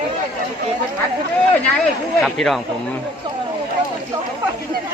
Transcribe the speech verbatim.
ครับพี่น้องผม